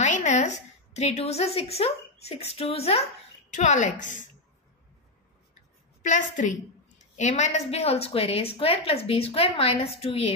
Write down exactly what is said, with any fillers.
minus three twos are six, six twos are twelve x plus three. A minus b whole square, a square plus b square minus two a